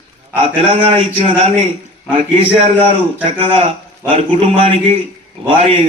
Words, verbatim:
ఆ తెలంగాణ ఇచ్చిన దాన్ని మన కేసీఆర్ గారు చక్కగా వారి కుటుంబానికి వారి